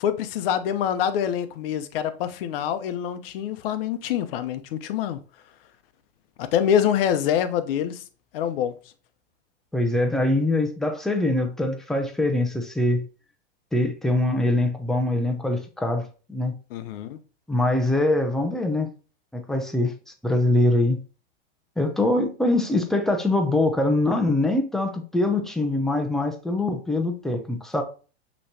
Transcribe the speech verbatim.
foi precisar demandar do elenco mesmo, que era pra final, ele não tinha, o Flamengo tinha. O Flamengo tinha um timão. Até mesmo reserva deles eram bons. Pois é, aí, aí dá pra você ver, né? O tanto que faz diferença você ter, ter um elenco bom, um elenco qualificado, né? Uhum. Mas é, vamos ver, né? Como é que vai ser esse brasileiro aí. Eu tô com expectativa boa, cara. Não, nem tanto pelo time, mas mais pelo, pelo técnico, sabe?